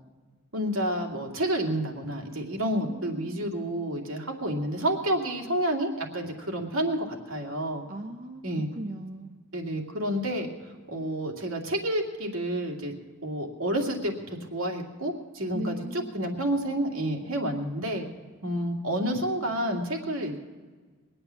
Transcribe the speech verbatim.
혼자 뭐 책을 읽는다거나 이제 이런 것들 위주로 이제 하고 있는데 성격이 성향이 약간 이제 그런 편인 것 같아요. 아 예. 그렇군요. 네네. 그런데 어 제가 책 읽기를 이제 어 어렸을 때부터 좋아했고 지금까지 쭉 네. 그냥 평생 예 해 왔는데 음 어느 순간 책을